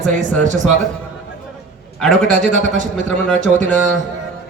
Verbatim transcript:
सहर्ष स्वागत ॲडव्होकेट अजय दादा काशीद मित्रमंडळाच्या वतीनं